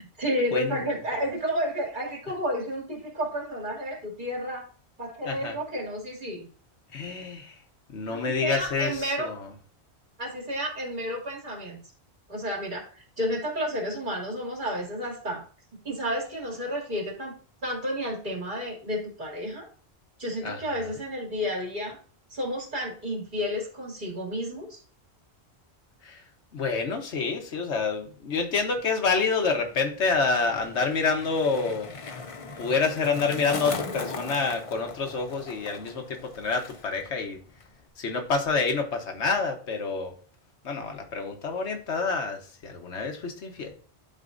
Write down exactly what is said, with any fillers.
Sí, o pues, en... así como, así como dice un típico personaje de tu tierra, ¿para qué le digo que no? Sí, sí. No así me digas eso. Mero, así sea en mero pensamiento. O sea, mira, yo siento que los seres humanos somos a veces hasta... Y sabes que no se refiere tan, tanto ni al tema de, de tu pareja. Yo siento Ajá. que a veces en el día a día somos tan infieles consigo mismos. Bueno, sí, sí, o sea, yo entiendo que es válido de repente a andar mirando, pudiera ser andar mirando a otra persona con otros ojos y al mismo tiempo tener a tu pareja y si no pasa de ahí no pasa nada, pero no, no, la pregunta va orientada si alguna vez fuiste infiel.